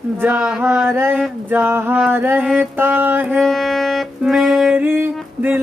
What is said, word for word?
जहाँ रह जहाँ रहता है मेरी दिल